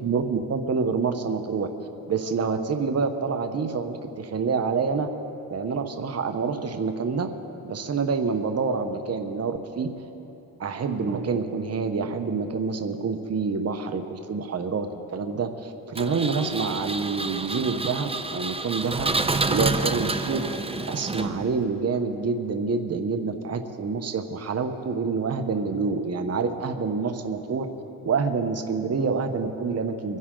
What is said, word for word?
برضه مكان تاني غير مرسى مطروح. بس لو هتسيب لي بقى الطلعه دي فممكن تخليها عليا انا، لان انا بصراحه انا ما رحتش المكان ده. بس انا دايما بدور على المكان اللي اروح فيه. احب المكان يكون هادي، احب المكان مثلا يكون فيه بحر، يكون فيه بحيرات، الكلام ده. فانا دايما اسمع عن مدينه دهب او مكان دهب اللي هو شرم الشيخ. اسمع عليه انه جامد جدا جدا جدا في حته المصيف، وحلاوته انه اهدى من النوم، يعني عارف اهدى من مرسى مطروح واهدى من اسكندريه واهدى من كل الاماكن دي.